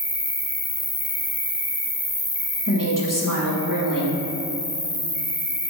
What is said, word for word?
The Major smiled grimly.